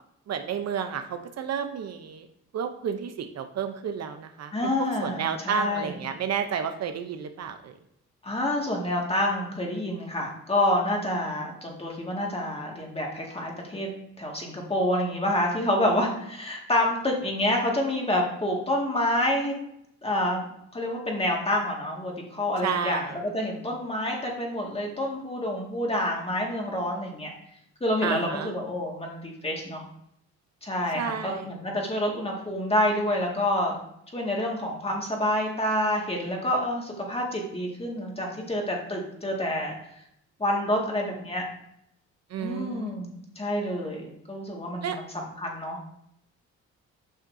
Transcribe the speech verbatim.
เหมือนในเมืองอะเขาก็จะเริ่มมีพวกพื้นที่สีเขียวเพิ่มขึ้นแล้วนะคะ อา เป็นพวกสวนแนวใชตั้ง อะไรอย่างเงี้่ ย ไม่แน่ใจว่าเคยได้ยินหรือเปล่าเอ่ย? อา สวนแนวตั้งเคยได้ยินค่ะ ก็น่าจะ ส่วนตัวคิดว่าน่าจะเลียนแบบคล้าย ๆ ประเทศแถวสิงคโปร์ อะไรงี้เปล่าคะ? ที่เขาแบบ ว่า ตามตึก อย่างเงี้ย เขาจะมีแบบปลูกต้นไม้ให้ อ่า เขาเรียกว่าเป็นแนวตั้งอะเนาะ vertical อะใไชรสักอย่าง เรา่ ก็จะเห็นต้นไม้เต็มไปหมดเลย ต้นพูดงพูด่าง ไม้เมืองร้อน อะไรอย่างเงี้ย คือเราเห็อนแล้วเราะฮก็รู้สึกะ ว่า โอ้ มัน refresh เนาะ ใช่ใชค่ะ ก็เหมือน่ น่าจะช่วยลดอุณหภูมิได้ด้วย แล้วก็ช่วยในเรื่องของความสบายตา เห็นแล้วก็ เออ สุขภาพจิตดีขึ้น หลังจากที่เจอแต่ตึก เจอแต่ควันรถ อะไรแบบเนี้ย อือืม ม ใช่เลย ก็รู้สึกว่ามัน และ มันสำคัญเนาะ